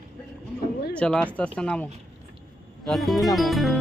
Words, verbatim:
চলো আস্তে আস্তে নামো, তুমি নামো।